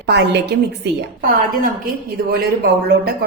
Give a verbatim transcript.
പാലിലേക്ക് മിക്സ് ചെയ്യാം. അപ്പൊ ആദ്യം നമുക്ക് ഇതുപോലെ ഒരു ബൗളിലോട്ട്